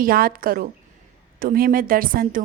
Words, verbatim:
याद करो, तुम्हें मैं दर्शन दूँ।